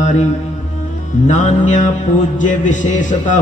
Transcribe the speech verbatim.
नान्या पूज्य विशेषता